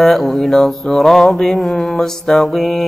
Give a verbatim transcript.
إلى صراط مستقيم.